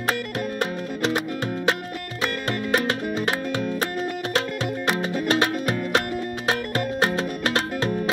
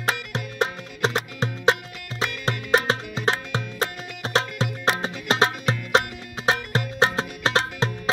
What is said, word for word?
(no speech)